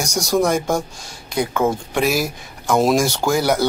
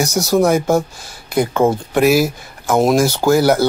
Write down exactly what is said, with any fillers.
Este es un iPad que compré a una escuela.